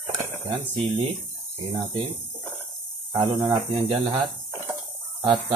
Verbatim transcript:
Yan, sili. Kaya natin. Halo na natin yan dyan lahat. At